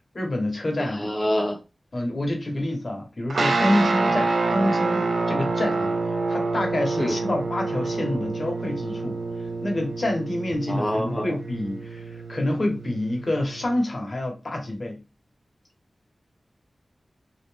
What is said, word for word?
日本的车站啊，啊，嗯，我就举个例子啊，比如说东京站，东京这个站啊，它大概是七嗯，到八条线路的交汇之处，那个占地面积呢可能会啊，比可能会比一个商场还要大几倍。